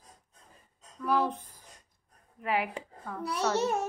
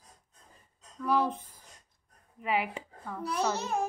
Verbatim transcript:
Mouse, rat, हाँ sorry.